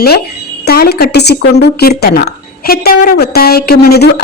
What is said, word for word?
ತಾಳಿ ಕಟ್ಟಿಸಿಕೊಂಡು ಕೀರ್ತನ. ಹೆತ್ತವರ ಒತ್ತಾಯಕ್ಕೆ ಮಣಿದು